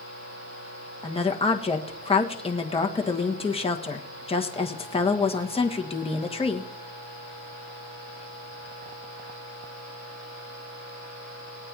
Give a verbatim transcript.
Another object crouched in the dark of the lean-to shelter, just as its fellow was on sentry duty in the tree.